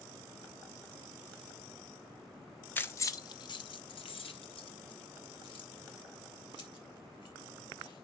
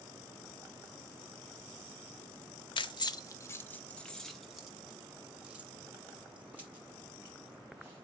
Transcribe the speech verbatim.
(no speech)